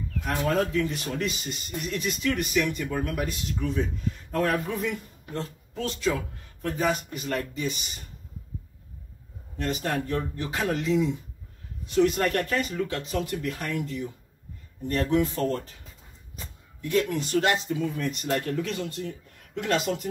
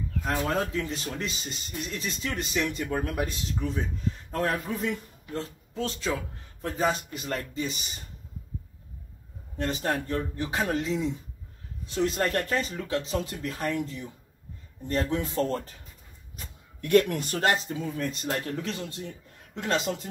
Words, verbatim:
And we're not doing this one. This is it is still the same thing, but remember this is grooving. Now when you're grooving, your posture for that is like this. You understand? You're you're kind of leaning. So it's like you're trying to look at something behind you and they are going forward. You get me? So that's the movement. It's like you're looking something looking at something